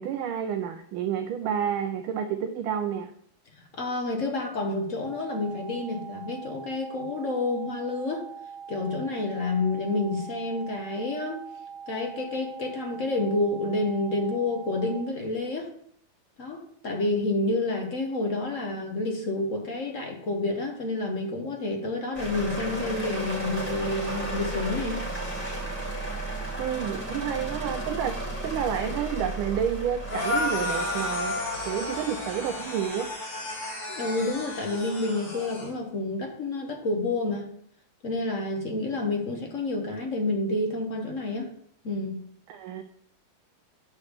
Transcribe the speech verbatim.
Thứ hai rồi nè, vậy ngày thứ Ba, ngày thứ Ba chị tính đi đâu nè? Ờ, ngày thứ Ba còn một chỗ nữa là mình phải đi này, là cái chỗ cái cố đô Hoa Lư á. Kiểu chỗ này là để mình xem cái cái cái cái cái thăm cái đền vua đền đền vua của Đinh với lại Lê á. Đó, tại vì hình như là cái hồi đó là cái lịch sử của cái đại cổ Việt á, cho nên là mình cũng có thể tới đó để mình xem xem về, về, về lịch sử này. Ừ, cũng hay quá ha. Tính ra, tính ra là em thấy đợt này đi cảnh người đẹp mà kiểu chỉ có lịch sử là cũng nhiều á. Ừ, đúng rồi, tại vì Ninh Bình ngày xưa là cũng là vùng đất đất của vua mà, cho nên là chị nghĩ là mình cũng sẽ có nhiều cái để mình đi tham quan chỗ này á. Ừ. À,